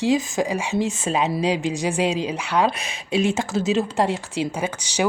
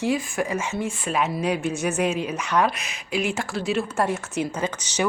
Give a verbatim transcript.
كيف الحميص العنابي الجزائري الحار اللي تقدروا ديروه بطريقتين، طريقه الشوي